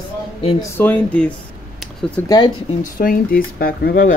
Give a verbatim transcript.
in sewing this. So to guide in sewing this back, remember we